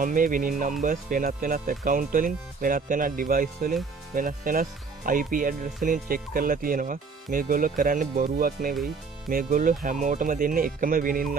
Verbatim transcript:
මම මේ winning numbers වෙනත් වෙනත් account වලින් වෙනත් වෙනත් device වලින් වෙනස් වෙනස් I P address වලින් check කරලා තියෙනවා. මේගොල්ලෝ කරන්නේ බොරුවක් නෙවෙයි. මේගොල්ලෝ හැමෝටම දෙන්නේ එකම winning